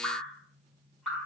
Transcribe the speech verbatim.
(no speech)